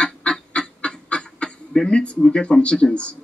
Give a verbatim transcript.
The meat we get from chickens.